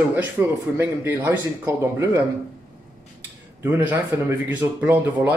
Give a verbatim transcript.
So, ich führe für Mengem Deel Haus in Cordon Bleu. Ähm, du hast einfach, wie gesagt, Blanc de Volaille.